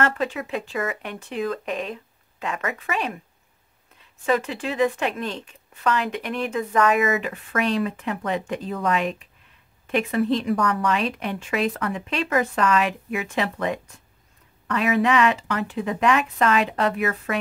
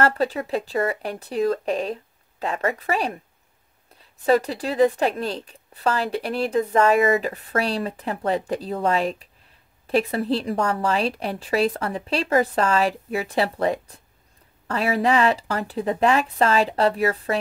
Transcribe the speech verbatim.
Put your picture into a fabric frame. So to do this technique, find any desired frame template that you like. Take some Heat and Bond Light and trace on the paper side your template. Iron that onto the back side of your frame.